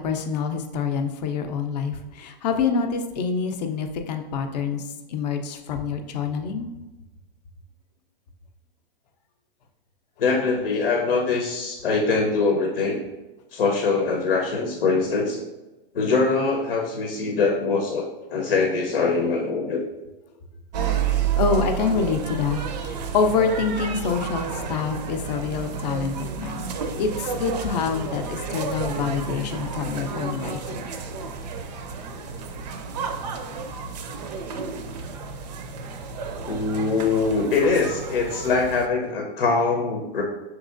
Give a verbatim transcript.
personal historian for your own life. Have you noticed any significant patterns emerge from your journaling? Definitely. I've noticed I tend to overthink social interactions, for instance. The journal helps me see that most of anxieties are human only. Oh, I can relate to that. Overthinking social stuff is a real talent of mine. It's good to have that external validation from your own writing. Mm, it is. It's like having a calm